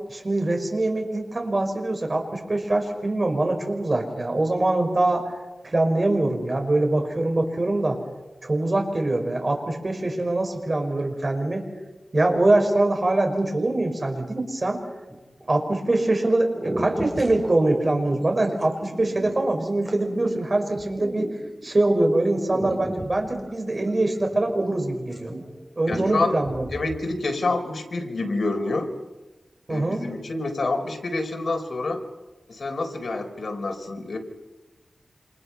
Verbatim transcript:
Şimdi resmi emeklilikten bahsediyorsak altmış beş yaş bilmiyorum bana çok uzak ya. O zaman daha planlayamıyorum ya. Böyle bakıyorum bakıyorum da çok uzak geliyor be. altmış beş yaşında nasıl planlıyorum kendimi? Ya o yaşlarda hala dinç olur muyum sence? Dinçsem altmış beş yaşında ya kaç yaşta emekli olmayı planlıyoruz? Zaten altmış beş hedef ama bizim ülkede biliyorsun her seçimde bir şey oluyor. Böyle insanlar bence bence biz de elli yaşında falan oluruz gibi geliyor. Önce yani şu an emeklilik yaşı altmış bir gibi görünüyor. Hı hı. Bizim için mesela altmış bir yaşından sonra mesela nasıl bir hayat planlarsın?